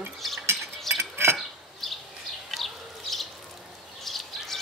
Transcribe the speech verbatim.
(no speech)